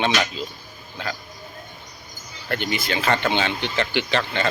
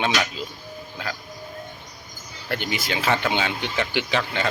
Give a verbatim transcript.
น้ำหนักอยู่นะครับก็จะมีเสียงคาดทำงานกึกกักกึกกักนะครับ